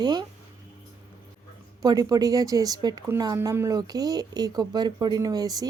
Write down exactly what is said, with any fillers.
పొడి పొడిగా చేసి పెట్టుకున్న అన్నంలోకి ఈ కొబ్బరి పొడిని వేసి